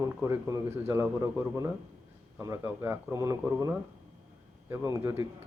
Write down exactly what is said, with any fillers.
করে কোনো কিছু জ্বালাপোড়া করব না, আমরা কাউকে আক্রমণ করব না, এবং যদি